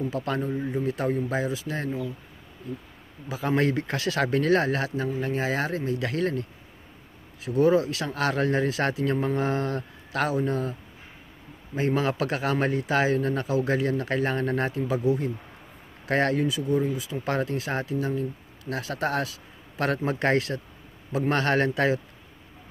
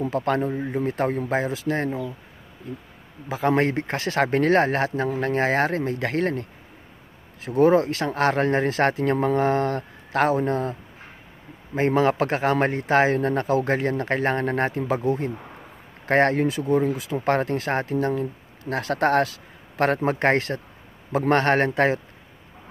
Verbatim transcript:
kung paano lumitaw yung virus na yan, o baka may, kasi sabi nila lahat ng nangyayari may dahilan eh. Siguro isang aral na rin sa atin yung mga tao na may mga pagkakamali tayo na nakaugalian na kailangan na natin baguhin. Kaya yun siguro yung gustong parating sa atin ng nasa taas, para't magkaisa at magmahalan tayo.